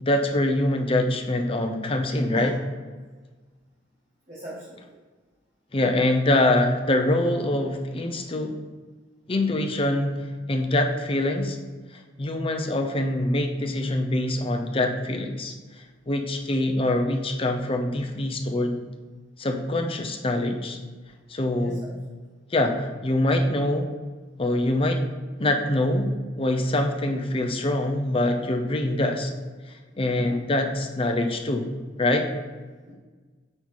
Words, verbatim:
That's where human judgment um comes in, right? Yeah, and uh, the role of instu- intuition and gut feelings. Humans often make decisions based on gut feelings, which ca- or which come from deeply stored subconscious knowledge. So yeah, you might know or you might not know why something feels wrong, but your brain does, and that's knowledge too, right?